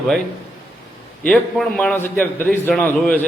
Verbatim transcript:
ભાઈ એક પણ માણસ અત્યારે ત્રીસ જણા જોવે છે,